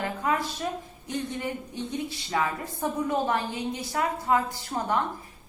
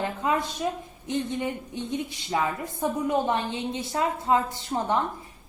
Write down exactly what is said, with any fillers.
karşı ilgili ilgili kişilerdir. Sabırlı olan yengeçler tartışmadan